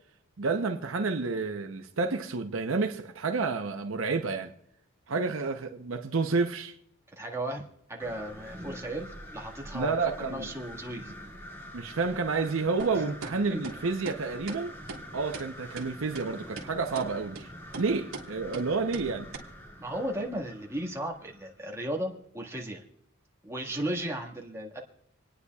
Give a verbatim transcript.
جالنا امتحان الاستاتيكس والداينامكس، كانت حاجه مرعبه يعني. حاجه خ- خ- ما تتوصفش. كانت حاجه وهم، حاجه فوق الخيال اللي حاططها لا لا مفكر كان نفسه زويل. مش فاهم كان عايز ايه هو. وامتحان الفيزياء تقريبا، اه كان كان الفيزياء برضو كانت حاجه صعبه قوي. ليه اللي هو ليه يعني؟ ما هو دايما اللي بيجي صعب ال- الرياضه والفيزياء والجيولوجيا عند ال- الأدب.